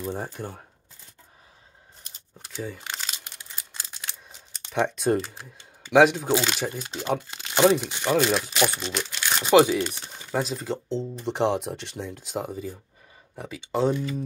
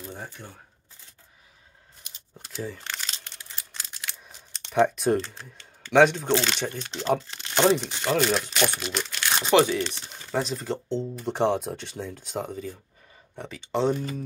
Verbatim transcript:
with that, can I? Okay. Pack two. Imagine if we got all the checklists. I, I don't even think, I don't even know if it's possible, but I suppose it is. Imagine if we got all the cards I just named at the start of the video. That'd be un.